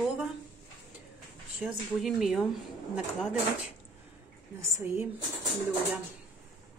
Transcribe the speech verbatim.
Сейчас будем ее накладывать на свои блюда.